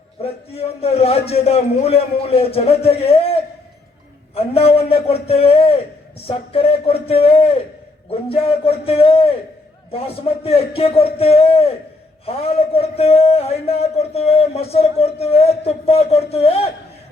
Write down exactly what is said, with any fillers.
ಪ್ರತಿಯೊಂದು ರಾಜ್ಯದ ಮೂಲೆ ಮೂಲೆ ಜನತೆಗೆ ಅನ್ನವನ್ನ ಕೊಡ್ತೇವೆ, ಸಕ್ಕರೆ ಕೊಡ್ತೇವೆ, ಗೊಂಜಾಳ ಕೊಡ್ತೇವೆ, ಬಾಸುಮತಿ ಅಕ್ಕಿ ಕೊಡ್ತೇವೆ, ಹಾಲು ಕೊಡ್ತೇವೆ, ಹೈನ ಕೊಡ್ತೇವೆ, ಮೊಸರು ಕೊಡ್ತೇವೆ, ತುಪ್ಪ ಕೊಡ್ತೇವೆ.